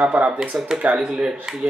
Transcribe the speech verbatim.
यहाँ पर आप देख सकते हो कैलकुलेट ये